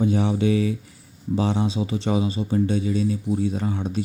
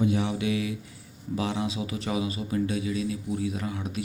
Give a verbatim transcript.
ਪੰਜਾਬ ਦੇ ਬਾਰਾਂ ਸੌ ਤੋਂ ਚੌਦਾਂ ਸੌ ਪਿੰਡ ਜਿਹੜੇ ਨੇ ਪੂਰੀ ਤਰ੍ਹਾਂ ਹੜ੍ਹ ਦੀ